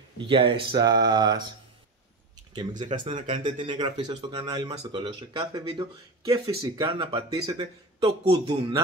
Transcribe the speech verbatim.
για εσάς. Και μην ξεχάσετε να κάνετε την εγγραφή σας στο κανάλι μας, θα το λέω σε κάθε βίντεο. Και φυσικά να πατήσετε το κουδουνάκι